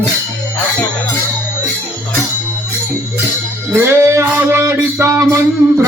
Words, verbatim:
आवडता मंत्र